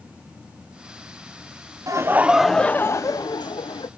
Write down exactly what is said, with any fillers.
(no speech)